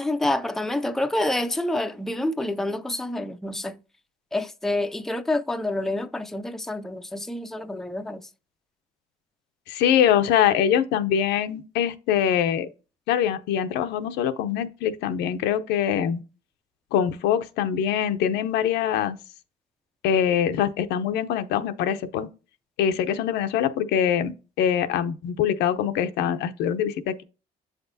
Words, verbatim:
gente de apartamento. Creo que de hecho lo viven publicando cosas de ellos, no sé. Este, y creo que cuando lo leí me pareció interesante. No sé si eso es lo que me parece. Sí, o sea, ellos también, este, claro, y han, y han trabajado no solo con Netflix, también creo que con Fox también, tienen varias, eh, o sea, están muy bien conectados, me parece, pues. Eh, sé que son de Venezuela porque eh, han publicado como que están, estuvieron de visita aquí.